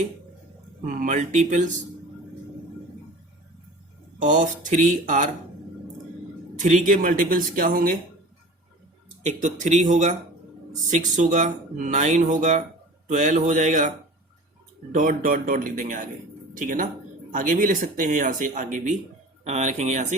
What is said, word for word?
multiples of three are three के multiples क्या होंगे? एक तो थ्री होगा, सिक्स होगा, नाइन होगा, ट्वेल्व हो जाएगा, डॉट डॉट डॉट लिख देंगे आगे, ठीक है ना। आगे भी लिख सकते हैं, यहाँ से आगे भी लिखेंगे, यहाँ से